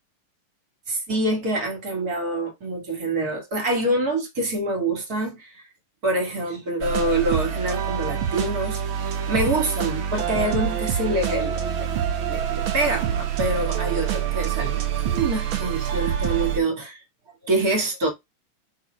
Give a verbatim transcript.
Sí, es que han cambiado muchos géneros. O sea, hay unos que sí me gustan, por ejemplo, los géneros como latinos. Me gustan, porque hay algunos que sí le, le, le- le pegan, ¿no? Pero hay otros que salen unas canciones que no me quedo. ¿Qué es esto?